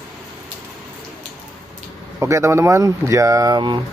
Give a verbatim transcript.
Oke teman-teman, jam